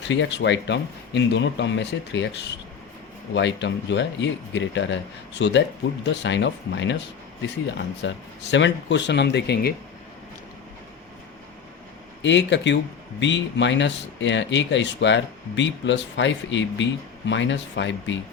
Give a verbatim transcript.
Three x Y term, इन दोनों term में से थ्री एक्स वाई टर्म जो है ये ग्रेटर है, so that put the sign of minus, this is answer. Seventh question हम देखेंगे, ए का क्यूब बी माइनस ए का square B plus five A B minus five B